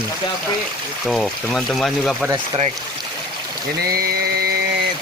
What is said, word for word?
Api-api. Tuh, teman-teman juga pada strike. Ini